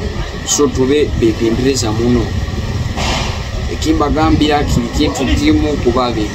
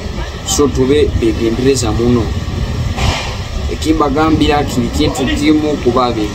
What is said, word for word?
so tube begendereza muno ekimba gambira kiri kintu kimu kubabe